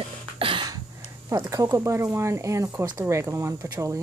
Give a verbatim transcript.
bought the cocoa butter one and of course the regular one, petroleum